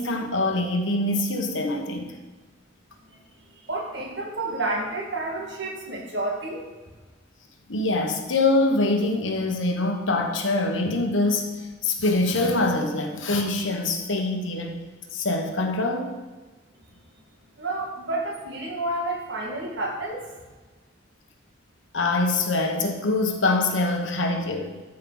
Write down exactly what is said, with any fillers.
come early, we misuse them, I think. Or take them for granted time shapes maturity. Yes, still waiting is, you know, torture. Waiting builds spiritual muscles like patience, faith, even self control. No, but the feeling when it finally happens, I swear, it's a goosebumps level gratitude.